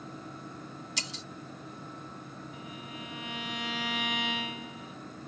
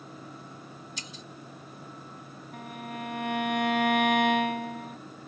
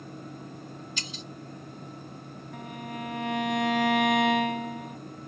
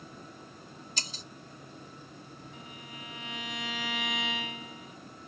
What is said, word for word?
(no speech)